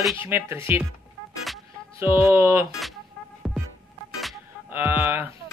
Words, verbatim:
acknowledgement receipt. So, uh,